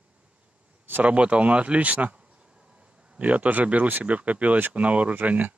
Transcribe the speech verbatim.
Сработал на отлично. Я тоже беру себе в копилочку на вооружение.